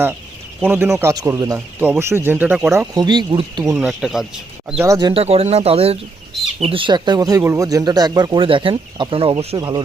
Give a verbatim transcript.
কোনো দিনও কাজ করবে না। তো অবশ্যই জেন্টাটা করা খুবই গুরুত্বপূর্ণ একটা কাজ। আর যারা জেন্টা করেন না তাদের উদ্দেশ্যে একটাই কথাই বলবো, জেন্টাটা একবার করে দেখেন, আপনারা অবশ্যই ভালো